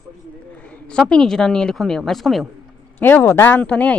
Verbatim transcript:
Só pedir, Dani, ele comeu, mas comeu. Eu vou dar, não tô nem aí.